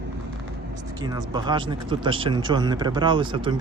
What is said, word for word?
Ось такий у нас багажник. Тут ще нічого не прибиралося.